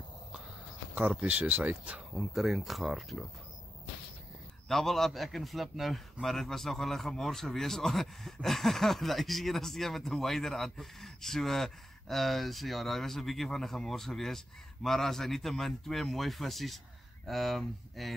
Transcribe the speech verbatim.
Karpie soos hy het omtrent gehardloop. Double up, ek en Flip nou, maar dit was nog hulle gemors gewees. Daar is hier as een met 'n wider aan. So, uh, so ja, daar was 'n bietjie van 'n gemors gewees, maar as hy nietemin twee mooi vissies, um, en